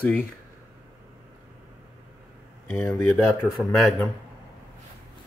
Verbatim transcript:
C and the adapter from Magnum.